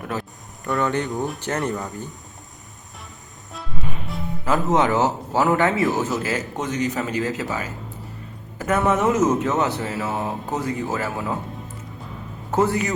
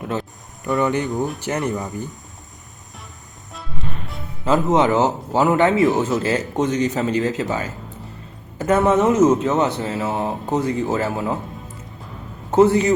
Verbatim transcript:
တော့တော်တော်လေးကိုကျန်းနေပါပြီနောက်တစ်ခုကတော့ဝါနိုတိုင်းမျိုးကိုအုပ်ချုပ်တဲ့ကိုစီဒီ family ပဲဖြစ်ပါတယ်အတန်မာဆုံးလူကိုပြောပါဆိုရင်တော့ကိုစီဒီ order ပေါ့နော်ကိုစီဒီ